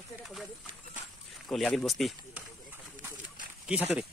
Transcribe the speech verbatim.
কলিয়াবিল বস্তি কি ছাত্র রে